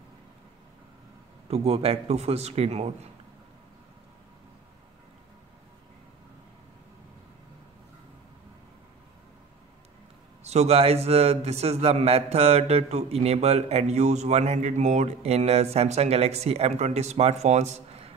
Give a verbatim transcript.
to go back to full screen mode. So guys, uh, this is the method to enable and use one handed mode in uh, Samsung Galaxy M twenty smartphones.